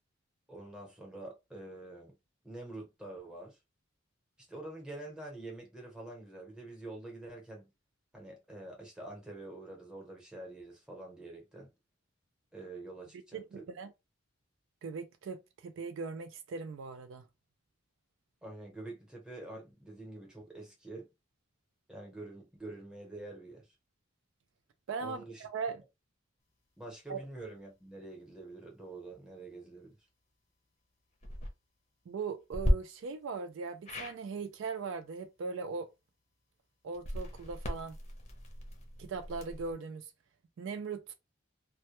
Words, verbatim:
Ondan sonra e, Nemrut Dağı var. İşte oranın genelde hani yemekleri falan güzel. Bir de biz yolda giderken hani e, işte Antep'e uğrarız orada bir şeyler yeriz falan diyerekten e, yola Göbekli çıkacaktık. Tepe. Göbekli Tep- Tepe'yi görmek isterim bu arada. Aynen Göbekli Tepe a- dediğim gibi çok eski. Yani görül- görülmeye değer bir yer. Ben ama Onun bir dışında kere başka bilmiyorum yani nereye gidilebilir doğuda, nereye gezilebilir. bu e, şey vardı ya, bir tane heykel vardı hep böyle o ortaokulda falan kitaplarda gördüğümüz Nemrut